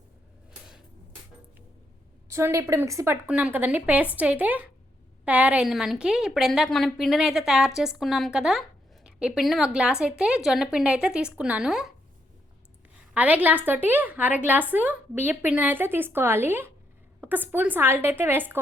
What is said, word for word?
చూడండి ఇప్పుడు మిక్సీ పట్టుకున్నాం కదండి, పేస్ట్ అయితే తయారైంది మనకి. ఇప్పుడు ఇందాక మనం పిండిని అయితే తయారు చేసుకున్నాం కదా, ఈ పిండిని ఒక గ్లాస్ అయితే జొన్న పిండి అయితే తీసుకున్నాను. అదే గ్లాస్ తోటి అర గ్లాసు బియ్యం పిండిని అయితే తీసుకోవాలి. ఒక స్పూన్ సాల్ట్ అయితే వేసుకోవాలి.